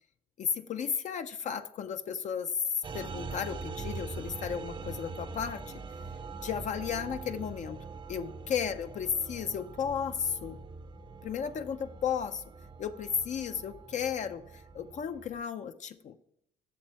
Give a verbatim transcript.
E se policiar de fato quando as pessoas perguntarem ou pedirem ou solicitarem alguma coisa da tua parte, de avaliar naquele momento: "Eu quero, eu preciso, eu posso?". Primeira pergunta: "Eu posso? Eu preciso? Eu quero?". Qual é o grau, tipo